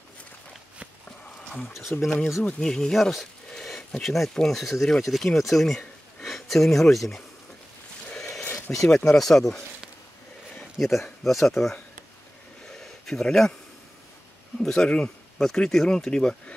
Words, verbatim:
Особенно внизу, вот нижний ярус начинает полностью созревать. И такими вот целыми, целыми гроздями. Высевать на рассаду где-то двадцатого февраля. Высаживаем в открытый грунт, либо